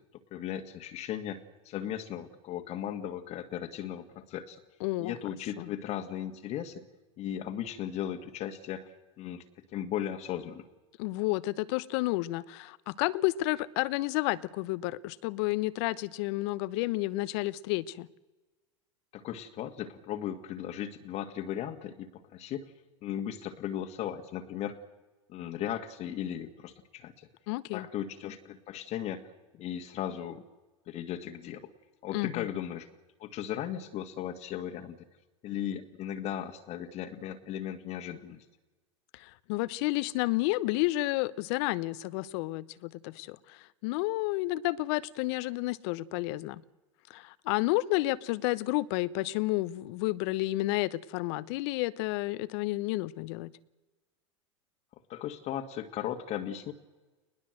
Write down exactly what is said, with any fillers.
то появляется ощущение совместного такого командного кооперативного процесса. И О, это хорошо. учитывает разные интересы и обычно делает участие м, таким более осознанным. Вот, это то, что нужно. А как быстро ор- организовать такой выбор, чтобы не тратить э, много времени в начале встречи? В такой ситуации попробуй предложить два-три варианта и попроси м, быстро проголосовать, например, м, реакции или просто в чате. Окей. Так ты учтешь предпочтения и сразу перейдете к делу. А вот ты Мгм. как думаешь, лучше заранее согласовать все варианты или иногда оставить ля- ме- элемент неожиданности? Ну, вообще, лично мне ближе заранее согласовывать вот это все. Но иногда бывает, что неожиданность тоже полезна. А нужно ли обсуждать с группой, почему в- выбрали именно этот формат, или это, этого не, не нужно делать? В такой ситуации короткое объяснение